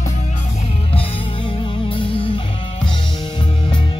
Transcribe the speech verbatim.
(no speech)